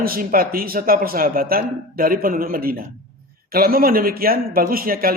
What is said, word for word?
simpati serta persahabatan dari penduduk Madinah. Kalau memang demikian, bagusnya kalian